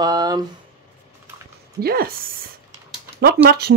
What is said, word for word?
Um, yes, not much